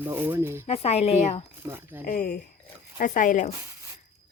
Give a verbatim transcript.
บ่โอ้นี่ถ้าใส่แล้วบ่เออถ้าใส่แล้ว